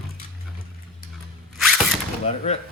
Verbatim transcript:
Let it rip.